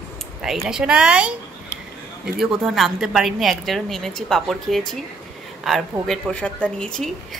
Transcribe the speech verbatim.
তাই না শোনাই? যদিও কোথাও নামতে পারিনি, এক জায়গায় নেমেছি, পাঁপড় খেয়েছি আর ভোগের প্রসাদটা নিয়েছি।